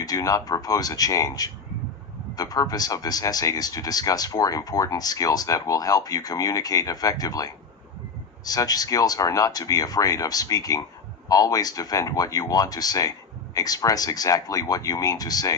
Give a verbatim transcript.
do not propose a change. The purpose of this essay is to discuss four important skills that will help you communicate effectively. Such skills are not to be afraid of speaking, always defend what you want to say, express exactly what you mean to say,